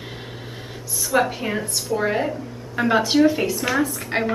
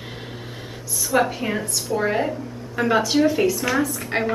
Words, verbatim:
sweatpants for it. I'm about to do a face mask. I